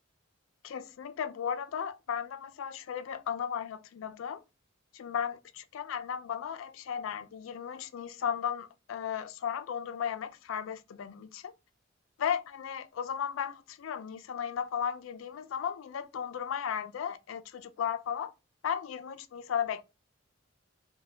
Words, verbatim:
Kesinlikle. Bu arada bende mesela şöyle bir anı var hatırladığım. Şimdi ben küçükken annem bana hep şey derdi. yirmi üç Nisan'dan e, sonra dondurma yemek serbestti benim için. Ve hani o zaman ben hatırlıyorum Nisan ayına falan girdiğimiz zaman millet dondurma yerdi, e, çocuklar falan. Ben yirmi üç Nisan'ı